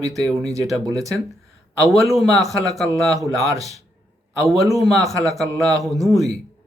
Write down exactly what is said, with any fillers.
উনি যেটা বলেছেন, আউয়ালু মা খালাকাল্লাহুল আরশ, আউয়ালু মা খালাকাল্লাহু নূরি,